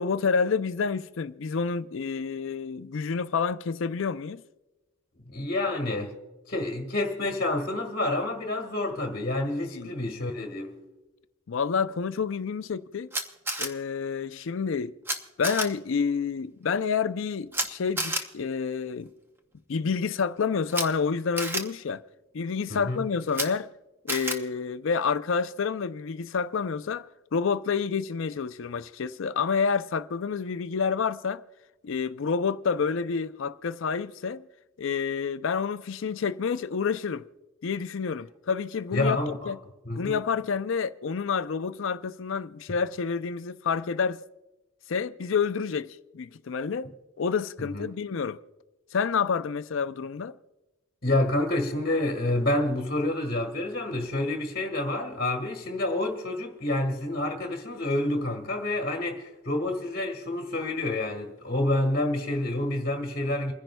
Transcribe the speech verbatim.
robot herhalde bizden üstün. Biz onun e, gücünü falan kesebiliyor muyuz? Yani ke- kesme şansınız var ama biraz zor tabii. Yani riskli bir iş öyle diyeyim. Vallahi konu çok ilgimi çekti. Ee, şimdi ben e, ben eğer bir şey e, bir bilgi saklamıyorsam, hani o yüzden öldürmüş ya, bir bilgi Hı hı. saklamıyorsam eğer, e, ve arkadaşlarım da bir bilgi saklamıyorsa robotla iyi geçinmeye çalışırım açıkçası. Ama eğer sakladığımız bir bilgiler varsa, e, bu robot da böyle bir hakka sahipse, e, ben onun fişini çekmeye uğraşırım diye düşünüyorum. Tabii ki bunu Ya yaparken ama Hı bunu hı. yaparken de onun ar- robotun arkasından bir şeyler çevirdiğimizi fark ederse bizi öldürecek büyük ihtimalle. O da Hı hı. sıkıntı, bilmiyorum. Sen ne yapardın mesela bu durumda? Ya kanka şimdi e, ben bu soruya da cevap vereceğim de şöyle bir şey de var abi. Şimdi o çocuk yani sizin arkadaşınız öldü kanka ve hani robot size şunu söylüyor yani o benden bir şey o bizden bir şeyler